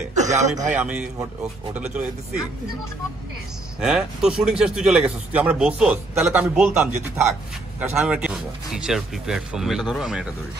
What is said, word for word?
যে আমি ভাই আমি হোটেলে চলে যেতেছি। হ্যাঁ তো শুটিং শেষ তুই চলে গেছিস, তুই আমরা বলছস, তাহলে তো আমি বলতাম যে তুই থাক, কারণ আমি টিচার প্রিপেয়ার্ড ফর মি। এটা ধরো আমি এটা ধরি।